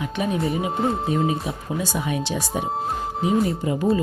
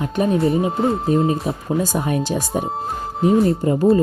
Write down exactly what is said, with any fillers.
అట్లా నీవు వెళ్ళినప్పుడు దేవుడు నీకు తప్పకుండా సహాయం చేస్తారు. నీవు నీ ప్రభువులో